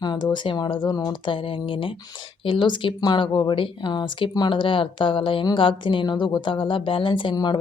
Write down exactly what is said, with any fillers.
ದೋಸೆ ಮಾಡೋದು ನೋಡ್ತಾ ಇರಿ ಹಂಗೇ. ಎಲ್ಲೂ ಸ್ಕಿಪ್ ಮಾಡೋಕ್ಕೆ ಹೋಗಬೇಡಿ. ಸ್ಕಿಪ್ ಮಾಡಿದ್ರೆ ಅರ್ಥ ಆಗಲ್ಲ, ಹೆಂಗೆ ಹಾಕ್ತೀನಿ ಅನ್ನೋದು ಗೊತ್ತಾಗಲ್ಲ, ಬ್ಯಾಲೆನ್ಸ್ ಹೆಂಗೆ ಮಾಡಬೇಕು